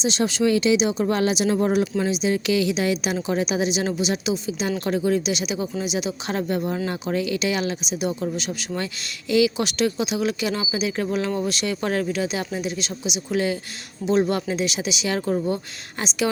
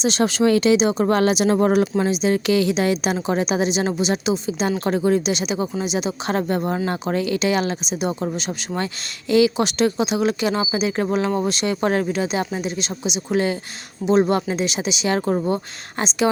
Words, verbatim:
তো সবসময় এটাই দোয়া করবো, আল্লাহ যেন বড়লোক মানুষদেরকে হিদায়াত দান করে, তাদের যেন বোঝার তৌফিক দান করে, গরিবদের সাথে কখনো যাতে খারাপ ব্যবহার না করে, এটাই আল্লাহর কাছে দোয়া করবো সবসময়। এই কষ্টের কথাগুলো কেন আপনাদেরকে বললাম, অবশ্যই পরের ভিডিওতে আপনাদেরকে সব কিছু খুলে বলবো, আপনাদের সাথে শেয়ার করব। আজকে